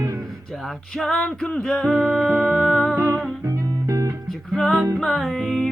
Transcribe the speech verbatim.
จากฉันคนเดิมจะรักไม่